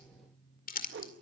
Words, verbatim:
(no speech)